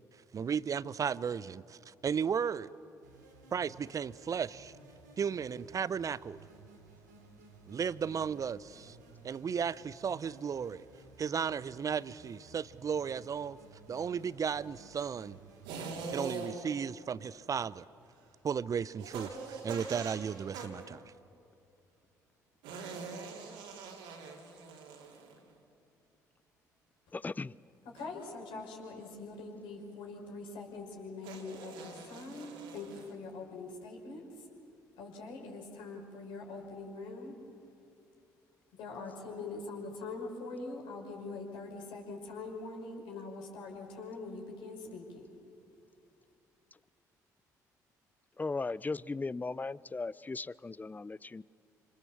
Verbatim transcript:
I'm going to read the Amplified Version. And the Word, Christ, became flesh, human, and tabernacled, lived among us, and we actually saw his glory, his honor, his majesty, such glory as on the only begotten Son and only receives from his Father, full of grace and truth. And with that, I yield the rest of my time. Okay, so Joshua is yielding the forty-three seconds remaining of his time. Thank you for your opening statements. O J, it is time for your opening round. There are ten minutes on the timer for you. I'll give you a thirty second time warning, and I will start your time when you begin speaking. All right, just give me a moment, uh, a few seconds, and I'll let you know.